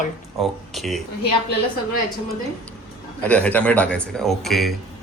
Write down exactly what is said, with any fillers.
okay हे आपल्याला सगळं याच्यामध्ये अरे ह्याच्यामध्ये टाकायचं का ओके